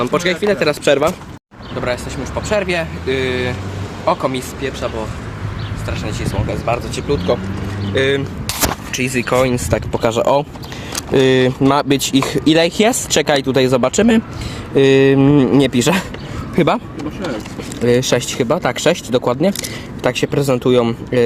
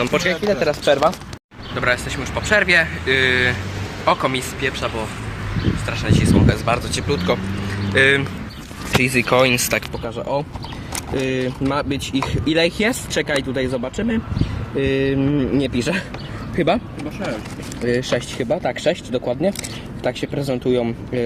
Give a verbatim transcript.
Poczekaj chwilę, teraz przerwa. Dobra, jesteśmy już po przerwie. Yy, oko mi spieprza, bo strasznie dzisiaj słonko, jest bardzo cieplutko. Yy, Cheesy Coins, tak pokażę, o. Yy, ma być ich, ile ich jest? Czekaj, tutaj zobaczymy. Yy, nie pisze. Chyba? Chyba sześć. Yy, sześć chyba, tak, sześć dokładnie. Tak się prezentują. Yy,